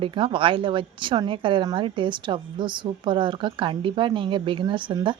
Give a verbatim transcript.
பிடிக்கும். வாயில் வச்சோடனே கரையிற மாதிரி டேஸ்ட் அவ்வளோ சூப்பராக இருக்கும். கண்டிப்பாக நீங்கள் பிகினர்ஸ் இருந்தால்